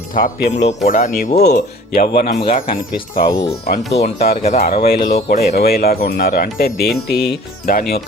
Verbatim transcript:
వృద్ధాప్యంలో కూడా నీవు యవ్వనంగా కనిపిస్తావు అంటూ ఉంటారు కదా. అరవైలలో కూడా ఇరవైలాగా ఉన్నారు అంటే దేంటి దాని యొక్క